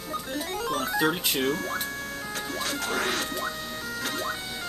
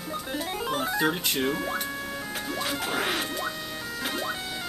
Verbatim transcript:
Going thirty-two.